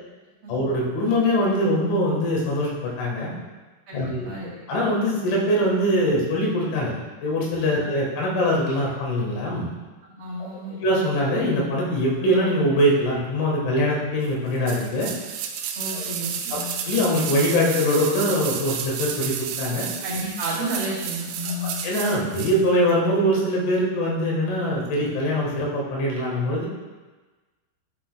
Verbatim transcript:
அவருடைய குடும்பமே வந்து ரொம்ப வந்து சந்தோஷப்பட்டாங்க. அம் கண்டிப்பா. ஆனா வந்து சில பேர் வந்து சொல்லிக் குடுத்தாங்க. ஒரு சில இந்த கணக்காளர்கள்லாம் இருப்பாங்க இல்லைங்களா? ஆமாமா. தெளிவா சொன்னாங்க. இந்த பணத்த எப்படியெல்லாம் நீங்க உபயோகிக்கலாம். சும்மா வந்து கல்யாணத்துக்கே நீங்க பண்ணிடாதீங்க. ஓ! சரிங்க, சரிங்க. அப்படின்னு சொல்லி அவங்களுக்கு வழிகாட்டுதலோட ஒரு சில பேர் சொல்லிக் குடுத்தாங்க. கண்டிப்பா. அதுவும் நல்ல விஷயம் தான். ம். ஏன்னா பெரிய தொகை வரும்போது ஒரு சில பேருக்கு வந்து என்னன்னா, சரி கல்யாணம் சிறப்பா பண்ணிடலான்னும் பொழுது